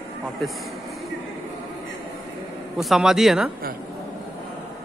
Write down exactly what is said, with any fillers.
वापस वो समाधि है ना।